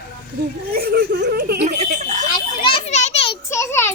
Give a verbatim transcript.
అయితే ఇచ్చేసాడు.